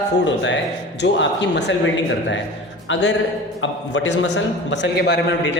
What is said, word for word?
Food होता है जो आपकी मसल बिल्डिंग करता है। अगर अब व्हाट इज़ मसल, मसल के बारे में हम डिटेल